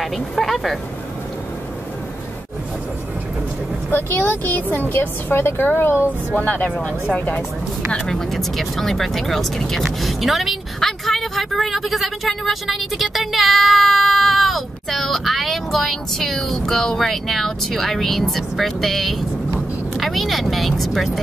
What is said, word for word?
Driving forever. Looky, looky, some gifts for the girls. Well, not everyone. Sorry, guys. Not everyone gets a gift. Only birthday girls get a gift. You know what I mean? I'm kind of hyper right now because I've been trying to rush and I need to get there now. So I am going to go right now to Irene's birthday. Irene and Meng's birthday